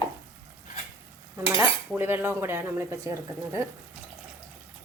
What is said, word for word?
നമ്മുടെ പുളിവെള്ളവും കൂടെയാണ് നമ്മളിപ്പോൾ ചേർക്കുന്നത്.